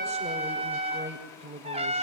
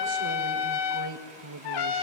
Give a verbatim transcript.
slowly in great deliberation.